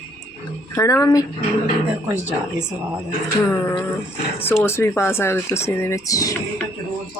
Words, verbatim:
है ना मम्मी? ਇਹਦਾ ਕੁਝ ਜ਼ਿਆਦਾ ਸਵਾਦ ਹੈ। ਹਾਂ, ਸੌਸ ਵੀ ਪਾ ਸਕਦੇ ਤੁਸੀਂ ਇਹਦੇ ਵਿੱਚ।